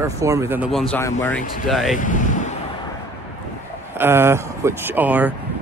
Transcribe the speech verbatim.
for me than the ones I am wearing today, uh, which are